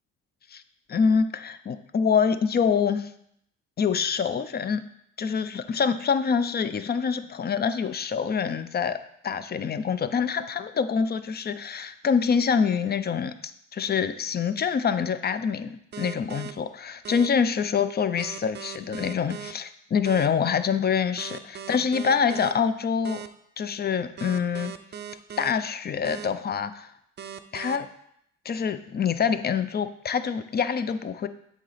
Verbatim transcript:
嗯，我有有熟人，就是算算算不上是也算不上是朋友，但是有熟人在大学里面工作，但他他们的工作就是更偏向于那种就是行政方面，就是 admin 那种工作，真正是说做 research 的那种那种人，我还真不认识。但是一般来讲，澳洲就是嗯，大学的话，它就是你在里面做，他就压力都不会